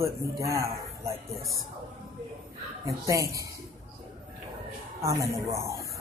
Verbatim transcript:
put me down like this and think I'm in the wrong.